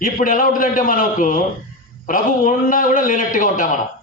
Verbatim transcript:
ఇప్పుడు ఎలా ఉంటుందంటే మనకు ప్రభు ఉన్నా కూడా లేనట్టుగా ఉంటాం మనం.